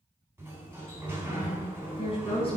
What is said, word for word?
Your nose